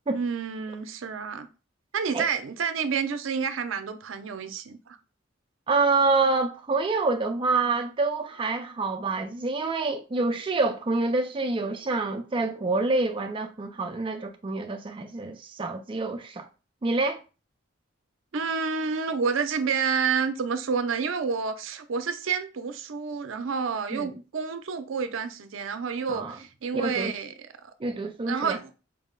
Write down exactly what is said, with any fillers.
嗯，是啊。那你哎，在你在那边就是应该还蛮多朋友一起吧？呃，朋友的话都还好吧，只是因为有是有朋友，但是有像在国内玩的很好的那种朋友，但是还是少之又少。你嘞？嗯，我在这边怎么说呢？因为我我是先读书，然后又嗯，工作过一段时间，然后又啊，因又读为，又读书然后是吧？